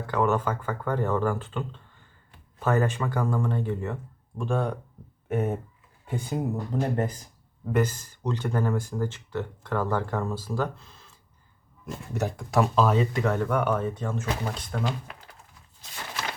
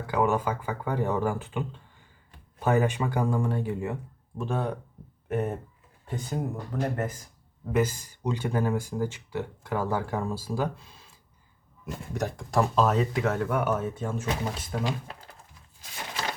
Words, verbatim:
Orada fak fak var ya, oradan tutun. Paylaşmak anlamına geliyor. Bu da e, PES'in bu, bu ne BES? BES ulti denemesinde çıktı. Krallar Karması'nda. Bir dakika, tam ayetti galiba. Ayeti yanlış okumak istemem.